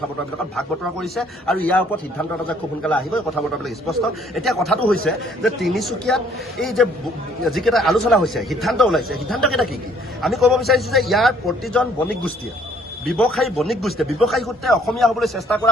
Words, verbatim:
কথা বতৰাবিলাকত ভাগ বতৰা কৰিছে আৰু ইয়াৰ ওপৰত সিদ্ধান্ত এটা যে খুব সোনকালে আহিব কথা বতৰাবিলাক স্পষ্ট। এতিয়া কথাটো হৈছে যে তিনিচুকীয়াত এই যে যিকেইটা আলোচনা হৈছে সিদ্ধান্ত ওলাইছে সিদ্ধান্তকেইটা কি কি আমি ক'ব বিচাৰিছোঁ যে ইয়াৰ প্ৰতিজন বণিক গোষ্ঠীয়ে ব্যৱসায়ী বণিক গোষ্ঠীয়ে ব্যৱসায়ী সূত্ৰে অসমীয়া হ'বলৈ চেষ্টা কৰা